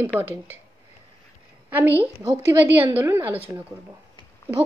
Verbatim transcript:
Important. আমি ভক্তিবাদী আন্দোলন আলোচনা করব।